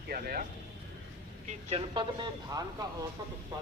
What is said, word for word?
किया गया कि जनपद में धान का औसत उत्पादन